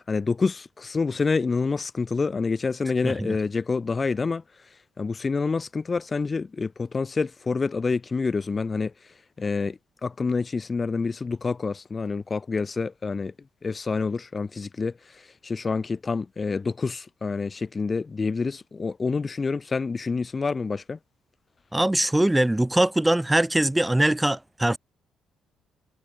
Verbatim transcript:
Hani dokuz kısmı bu sene inanılmaz sıkıntılı. Hani geçen sene gene Aynen. e, Dzeko daha iyiydi ama yani bu sene inanılmaz sıkıntı var. Sence e, potansiyel forvet adayı kimi görüyorsun? Ben hani e, aklımdan geçen isimlerden birisi Lukaku aslında. Hani Lukaku gelse hani efsane olur. Hem fizikli işte şu anki tam e, dokuz yani şeklinde diyebiliriz. O- onu düşünüyorum. Sen düşündüğün isim var mı başka? Abi şöyle Lukaku'dan herkes bir Anelka